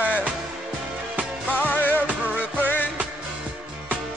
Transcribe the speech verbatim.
my everything.